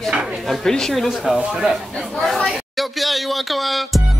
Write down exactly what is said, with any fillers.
I'm pretty sure it is Kyle. Shut up. Yo, Pierre, you wanna come out?